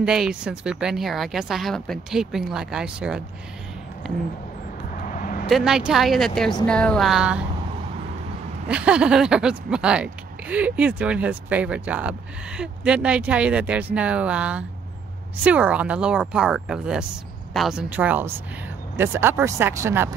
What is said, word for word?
days since we've been here. I guess I haven't been taping like I should. And didn't I tell you that there's no uh there's Mike. He's doing his favorite job. Didn't I tell you that there's no uh sewer on the lower part of this Thousand Trails? This upper section up